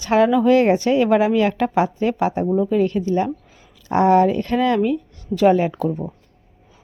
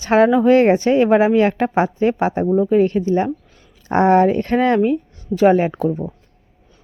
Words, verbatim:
ছাড়ানো হয়ে গেছে। এবার আমি একটা পাত্রে পাতাগুলোকে রেখে দিলাম, আর এখানে আমি জল অ্যাড করব।